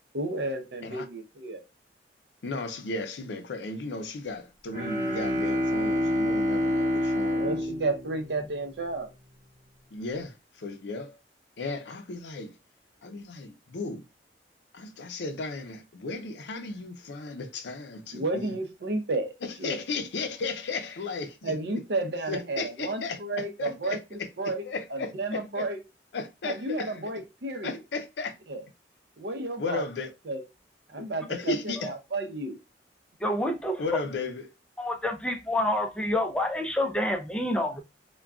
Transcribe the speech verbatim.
Who has been busy as hell? No, she, yeah, she been crazy, and you know she got three goddamn phones. You don't never know which phone. And she got three goddamn jobs. Yeah, for yeah, and I'll be like, I'll be like, boo. I, I said, Diana, where do how do you find the time to? Where do you sleep at? Like, have you sat down and had lunch break, a breakfast break, a dinner break? Have you had a break? Period. Yeah. Where your what up, David? I'm about to cut this out for you. Yo, what the what fuck? What up, David? With them people on R P O, why they so damn mean on